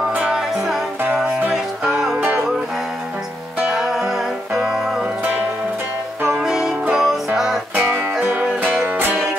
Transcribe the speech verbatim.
(no speech)